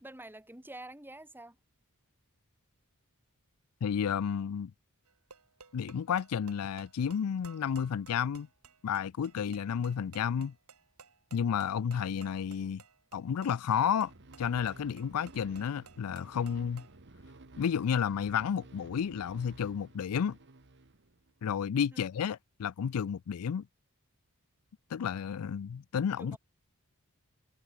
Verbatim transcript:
Bên mày là kiểm tra đánh giá sao? Thì um, điểm quá trình là chiếm năm mươi phần trăm, bài cuối kỳ là năm mươi phần trăm. Nhưng mà ông thầy này ổng rất là khó, cho nên là cái điểm quá trình đó là không, ví dụ như là mày vắng một buổi là ông sẽ trừ một điểm, rồi đi Ừ. trễ là cũng trừ một điểm, tức là tính Trừ ổng một